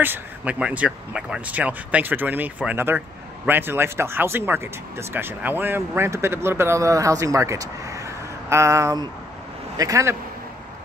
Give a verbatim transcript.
Mike Martins here, Mike Martins channel. Thanks for joining me for another Rant and Lifestyle housing market discussion. I want to rant a bit, a little bit on the housing market. Um, it kind of